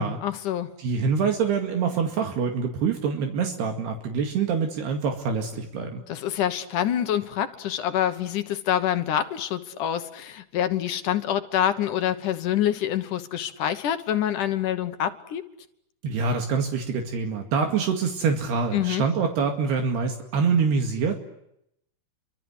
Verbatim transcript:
Ja, Ach so. die Hinweise werden immer von Fachleuten geprüft und mit Messdaten abgeglichen, damit sie einfach verlässlich bleiben. Das ist ja spannend und praktisch, aber wie sieht es da beim Datenschutz aus? Werden die Standortdaten oder persönliche Infos gespeichert, wenn man eine Meldung abgibt? Ja, das ganz wichtige Thema. Datenschutz ist zentral. Mhm. Standortdaten werden meist anonymisiert